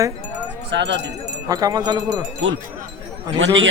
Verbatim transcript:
सहा जाती हा कामाला चालू पूर्ण फुल आणि